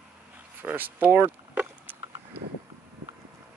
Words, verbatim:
First board.